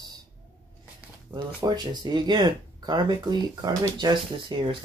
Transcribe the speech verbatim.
Wheel of Fortune. See again. Karmically, karmic justice here is